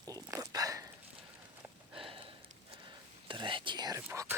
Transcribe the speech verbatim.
Третій грибок.